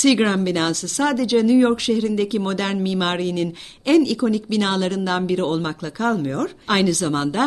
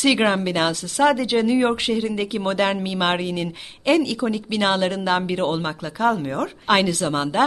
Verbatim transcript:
Seagram binası sadece New York şehrindeki modern mimarinin en ikonik binalarından biri olmakla kalmıyor, aynı zamanda